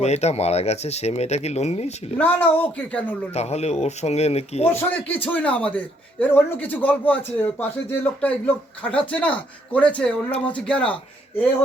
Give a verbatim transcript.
মেয়েটা মারা গেছে, সে মেয়েটা কি লোন নিয়েছিল? না না, ওকে কেন লোন? তাহলে ওর সঙ্গে নাকি? ওর সঙ্গে কিছুই না, আমাদের এর অন্য কিছু গল্প আছে। পাশে যে লোকটা এগুলো খাটাচ্ছে না করেছে, ওর নাম হচ্ছে গেরা। এ